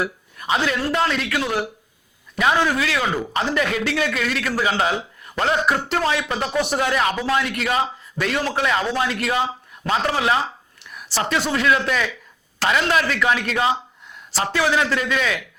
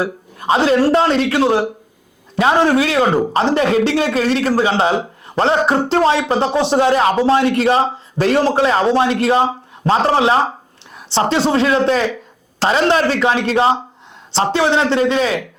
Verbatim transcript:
അതിലെന്താണ് ഇരിക്കുന്നത്? ഞാനൊരു വീഡിയോ കണ്ടു, അതിന്റെ ഹെഡിങ്ങിലേക്ക് എഴുതിയിരിക്കുന്നത് കണ്ടാൽ വളരെ കൃത്യമായി പെന്തക്കോസ്തുകാരെ അപമാനിക്കുക, ദൈവമക്കളെ അപമാനിക്കുക, മാത്രമല്ല സത്യസുവിശേഷത്തെ തരം താഴ്ത്തി കാണിക്കുക, സത്യവചനത്തിനെതിരെ